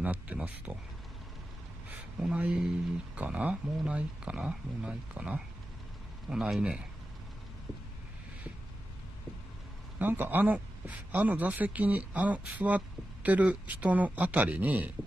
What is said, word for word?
なってますと。もうないかなもうないかなもうないかなもうないね。なんかあの、あの座席に、あの座ってる人のあたりに、